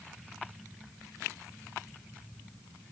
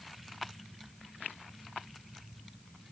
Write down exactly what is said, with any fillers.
(no speech)